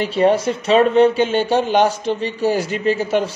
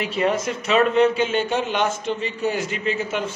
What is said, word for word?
किया सिर्फ third wave के लेकर लास्ट वीक एसडीपीए की तरफ